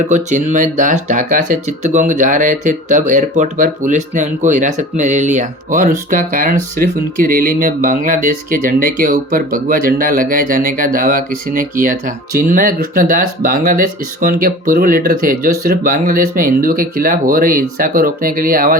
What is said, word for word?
को चिन्मय दास ढाका से चित्तगोंग जा रहे थे, तब एयरपोर्ट पर पुलिस ने उनको हिरासत में ले लिया और उसका कारण सिर्फ उनकी रैली में बांग्लादेश के झंडे के ऊपर भगवा झंडा लगाए जाने का दावा किसी ने किया था। चिन्मय कृष्णदास बांग्लादेश इस्कॉन के पूर्व लीडर थे, जो सिर्फ बांग्लादेश में हिंदुओं के खिलाफ हो रही हिंसा को रोकने के लिए आवाज